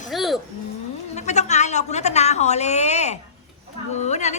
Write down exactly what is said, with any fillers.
รืบไม่ต้องอายหรอกคุณรัตนาห่อเลยหือเนี่ย